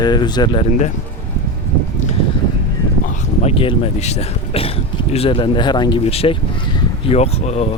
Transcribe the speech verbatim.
e, üzerlerinde aklıma gelmedi işte. Üzerlerinde herhangi bir şey yok.